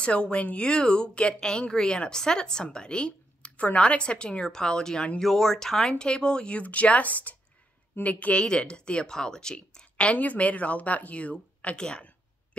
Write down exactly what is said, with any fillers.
So when you get angry and upset at somebody for not accepting your apology on your timetable, you've just negated the apology and you've made it all about you again.